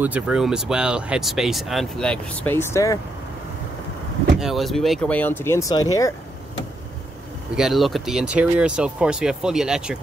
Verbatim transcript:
Loads of room as well, head space and leg space there. Now as we make our way onto the inside here, we get a look at the interior. So of course we have fully electric